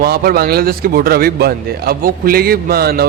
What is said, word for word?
वहाँ पर बांग्लादेश की बॉर्डर अभी बंद है, अब वो खुलेगी